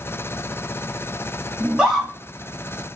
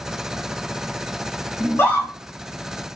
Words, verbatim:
(no speech)